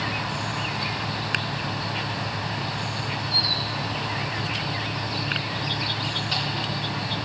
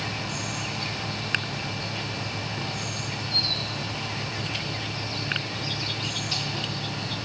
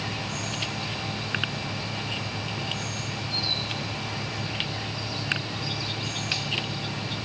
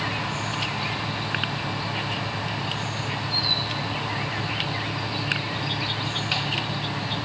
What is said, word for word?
(no speech)